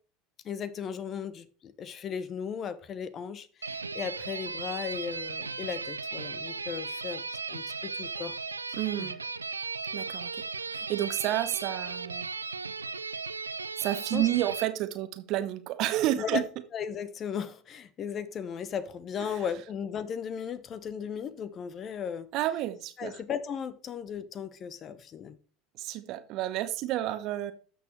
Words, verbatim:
Exactement, je remonte du je fais les genoux, après les hanches et après les bras et heu et la tête, voilà. Donc heu, je fais un petit un petit peu tout le corps. Mmh. D'accord, OK. Et donc ça, ça ça Je pense finit en fait ton ton planning, quoi. Voilà, c'est ça, exactement, exactement et ça prend bien, ouais, une vingtaine de minutes, trentaine de minutes, donc en vrai, heu, Ah ouais, c'est pas super. c'est pas tant tant de temps que ça, au final. Super. Bah, merci d'avoir, heu